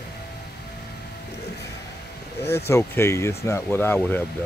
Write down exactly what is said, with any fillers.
it's okay. It's not what I would have done.